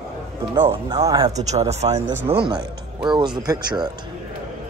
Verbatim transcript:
But no, now I have to try to find this Moon Knight. Where was the picture at?